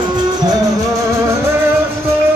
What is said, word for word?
(no speech)